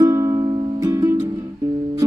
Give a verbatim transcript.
(no speech)